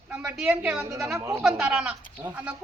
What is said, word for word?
நம்ம டிஎம்கே வந்ததுன்னா கூப்பன் தரானா அந்த